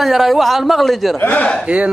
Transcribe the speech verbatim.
يا راي waxaan maqli jira